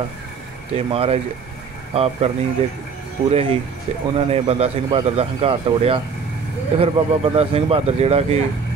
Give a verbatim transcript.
ਤੇ ਮਹਾਰਾਜ ਆਪ ਕਰਨੀ ਦੇ ਪੂਰੇ ਹੀ ਤੇ ਉਹਨਾਂ ਨੇ ਬੰਦਾ ਸਿੰਘ ਬਹਾਦਰ ਦਾ ਹੰਕਾਰ ਤੋੜਿਆ ਤੇ ਫਿਰ ਬਾਬਾ ਬੰਦਾ ਸਿੰਘ ਬਹਾਦਰ ਜਿਹੜਾ ਕਿ